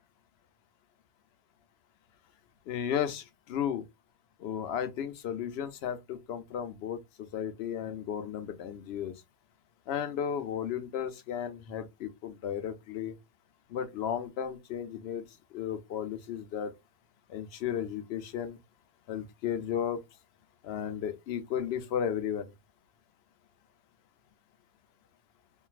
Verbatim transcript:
Yes, true. Uh, I think solutions have to come from both society and government N G Os. And uh, volunteers can help people directly, but long term change needs uh, policies that ensure education, healthcare jobs, and equally for everyone.